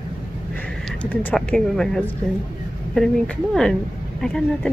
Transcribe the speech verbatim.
I've been talking with my husband, but I mean, come on, I got nothing